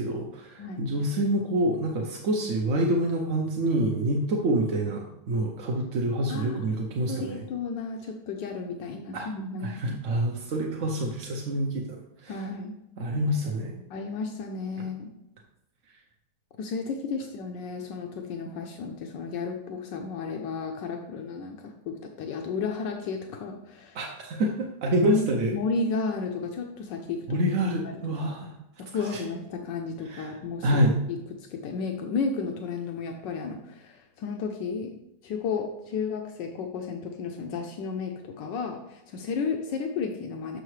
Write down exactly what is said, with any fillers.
けど、はい。女性もこう、なんか少しワイドめのパンツにニット帽みたいなのを被ってるファッションよくあ見かけまストリーしたね。トなちょっとギャルみたいな、うん、なんか、ああ、ストリートファッションって久しぶりに聞いた。はい。ありましたね。ありましたね。個性的でしたよね。その時のファッションって、そのギャルっぽさもあれば、カラフルななんか服だったり、あと裏腹系とか、ありました森、ね。森ガールとか、ちょっと先行くと森がある。森ガールうとか、わー、かっこ懐かしい。よくなった感じとか、もうすはい。ごいくっつけたい。メイク、メイクのトレンドもやっぱりあの、その時、中高、中学生、高校生の時のその雑誌のメイクとかは、そのセル、セレブリティの真似